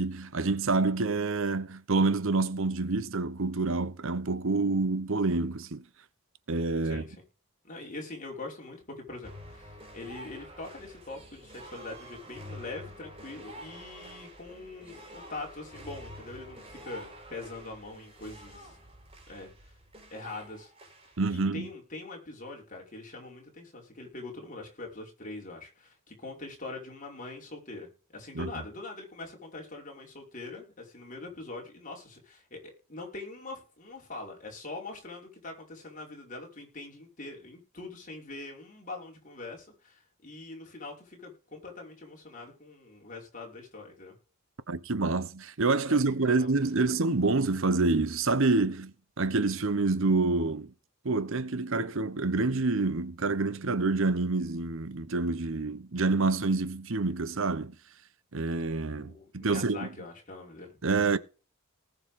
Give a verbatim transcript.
A gente sabe que é, pelo menos do nosso ponto de vista cultural, é um pouco polêmico, assim. É, Sim, sim. Não, e assim, eu gosto muito porque, por exemplo, ele, ele toca nesse tópico de sexualidade de um jeito bem leve, tranquilo e com um tato assim bom, entendeu? Ele não fica pesando a mão em coisas é, erradas. E uhum, tem, tem um episódio, cara, que ele chama muita atenção, assim, que ele pegou todo mundo, acho que foi o episódio três, eu acho, que conta a história de uma mãe solteira. Assim, do nada. uhum, Do nada ele começa a contar a história de uma mãe solteira, assim, no meio do episódio, e nossa, é- é- não tem uma, uma fala, é só mostrando o que tá acontecendo na vida dela, tu entende inteiro, em tudo sem ver um balão de conversa, e no final tu fica completamente emocionado com o resultado da história, entendeu? ah, que massa. Eu acho que os Parece bem japoneses, legal. eles, eles são bons em fazer isso. Sabe aqueles filmes do... Pô, tem aquele cara que foi um é grande, um cara grande criador de animes em, em termos de, de animações e fílmicas, sabe? É, que tem o, Miyazaki, eu acho que é o nome dele.